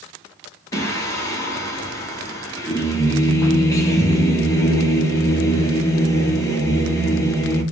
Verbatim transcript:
(no speech)